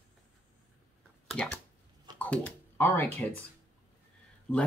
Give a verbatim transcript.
Yeah, cool. All right, kids.